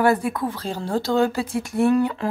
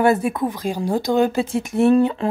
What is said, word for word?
On va se découvrir notre petite ligne.